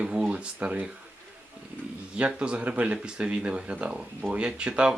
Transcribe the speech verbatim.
вулиць старих. Як то Загребелля після війни виглядало? Бо я читав,